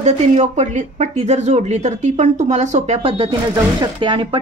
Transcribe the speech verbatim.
पद्धतीने योग पडली पट्टी जर जोडली तर ती पण तुम्हाला सोप्या पद्धतीने जाऊ शकते आणि